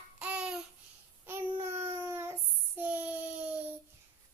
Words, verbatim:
É, eu não sei.